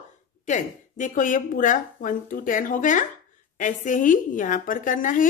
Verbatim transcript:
Ten. देखो ये पूरा वन टू टेन हो गया। ऐसे ही यहाँ पर करना है।